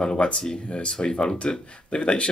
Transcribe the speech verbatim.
waluacji swojej waluty. No i wydaje się,